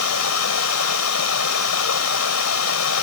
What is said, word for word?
(no speech)